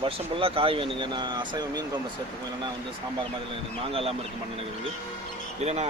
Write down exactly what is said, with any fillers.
வருஷம் ஃபுல்லாக காய் வேணுங்க. நான் அசைவ மீன் குழம்பு சேர்த்துக்குவேன். இல்லைனா வந்து சாம்பார் மாதிரி எனக்கு மாங்காய் இல்லாமல் இருக்க மாட்டேன் எனக்கு. இல்லைனா